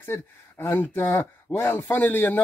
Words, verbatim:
And uh, well, funnily enough,